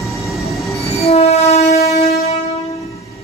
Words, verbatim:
(no speech)